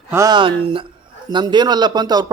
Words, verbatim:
ಹಾಂ ನಮ್ದೇನು ಅಲ್ಲಪ್ಪ ಅಂತ ಅವ್ರು